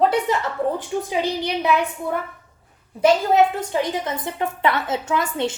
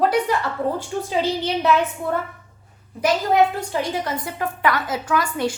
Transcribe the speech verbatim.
What is the approach to study Indian diaspora? Then you have to study the concept of tra- uh, transnational